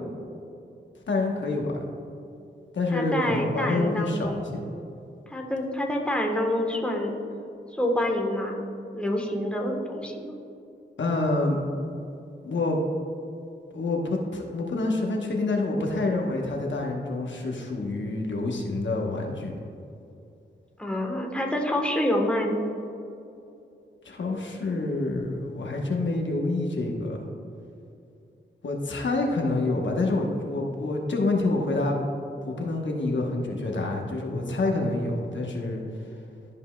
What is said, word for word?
大人可以玩，但是他在大人当中，他跟他在大人当中算受欢迎吗？流行的东西吗？呃，我我不我不能十分确定，但是我不太认为它在大人中是属于流行的玩具。啊，他在超市有卖吗？超市我还真没留意这个，我猜可能有吧，但是我我我这个问题我回答我不能给你一个很准确答案，就是我猜可能有，但是